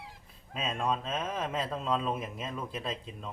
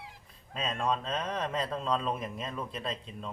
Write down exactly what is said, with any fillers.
แม่นอนเออแม่ต้องนอนลงอย่างเงี้ยลูกจะได้กินนม